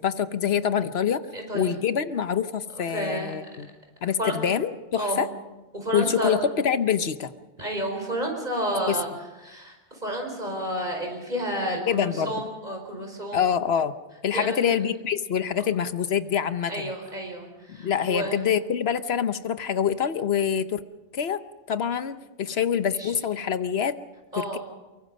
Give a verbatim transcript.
باستا والبيتزا هي طبعا ايطاليا، ايطاليا والجبن معروفه في في فرن. امستردام تحفه، اه وفرنسا. والشوكولاتات بتاعت بلجيكا. ايوه وفرنسا. سويسرا. فرنسا اللي فيها جبن برضو. الكرواسون، آه، كرواسون. اه اه الحاجات اللي هي بيعمل. البيكريز والحاجات المخبوزات دي عامه. ايوه ايوه. لا و هي بجد كل بلد فعلا مشهوره بحاجه، وايطاليا وتركيا طبعا الشاي والبسبوسه والحلويات. تركيا اه